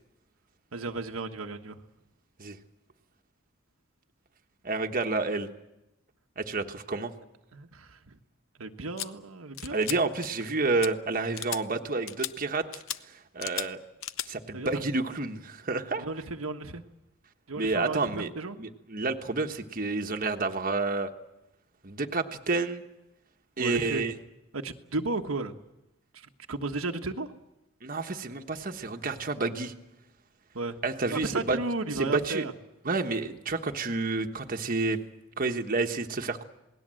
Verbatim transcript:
Vas-y, vas-y, viens, on y va, viens, on y va. Vas-y. Eh, regarde là, elle. Eh, tu la trouves comment? Elle est bien, elle est bien, Elle est bien, en plus j'ai vu, euh, elle arrivait en bateau avec d'autres pirates. Euh, il s'appelle elle est bien. Baggy le clown. Viens, on les fait, viens, on les fait. Viens, on les Mais fait, on va attends, récupérer mais, des gens. mais là le problème c'est qu'ils ont l'air d'avoir euh, deux capitaines On les fait. et... Ah, tu te de moi ou quoi, là? Tu, tu commences déjà à douter de moi? Non, en fait c'est même pas ça, c'est regarde, tu vois, Baggy. Ouais. Elle, t'as vu, Non, il c'est s'est pas bat- il il il s'est va rien battu. faire. Ouais, mais tu vois, quand tu... Quand elle s'est... Quand il a essayé de se faire